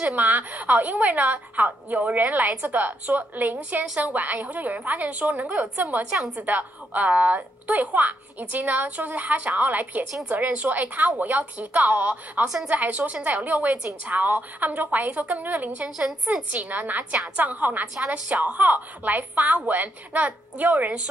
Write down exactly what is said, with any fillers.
是吗？好，因为呢，好有人来这个说林先生晚安以后，就有人发现说能够有这么这样子的呃对话，以及呢，就是他想要来撇清责任，说，哎，他我要提告哦，然后甚至还说现在有六位警察哦，他们就怀疑说根本就是林先生自己呢拿假账号，拿其他的小号来发文，那也有人说。